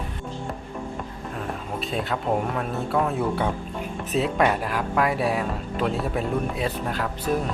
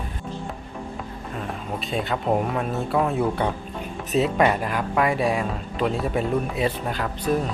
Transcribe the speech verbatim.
อ่าโอเคครับผมวันนี้ก็อยู่กับ ซี เอ็กซ์ แปด นะครับป้ายแดงตัวนี้จะเป็นรุ่น S นะครับซึ่ง